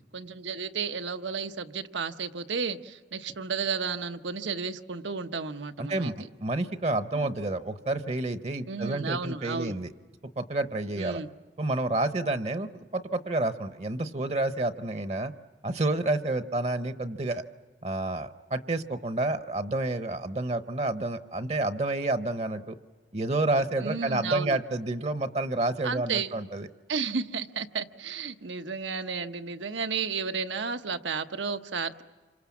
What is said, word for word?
కొంచెం చదివితే ఎలాగోలా ఈ సబ్జెక్ట్ పాస్ అయిపోతే నెక్స్ట్ ఉండదు గదా అని అనుకోని చదివేసుకుంటూ ఉంటామనమాట అంటే మ్ మనమైతే. మనిషికి అర్థమవుద్ది గదా! ఒకసారి ఫెయిల్ అయితే ఇప్పుడు హ్మ్. ప్రెజెంట్ అవును. వచ్చింది ఫెయిల్ అవును. అయింది. సో, కొత్తగా ట్రై జేయాల. హ్మ్. సో, మనం రాసేదాన్నే కొత్త కొత్తగా రాస్తుంటాం. ఎంత సోది రాసే అతనైనా ఆ సోది రాసే తనాన్ని కొద్దిగా ఆహ్, పట్టేసుకోకుండా అర్థమయ్యేగా అర్థం గాకుండా అర్థం అంటే అర్థమయ్యి అర్థం గానట్టు ఏదో రాసాడురా కానీ హ్మ్. అర్థం అవును. గాట్లేదు దీంట్లో మొత్తానికి రాసాడు అంతే. అన్నట్టు ఉంటది. నిజంగానే అండి. నిజంగానే ఎవరైనా అసలు ఆ పేపరు ఒకసారి